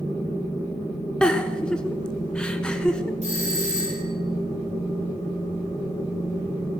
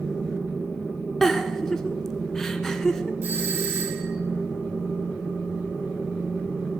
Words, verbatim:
(no speech)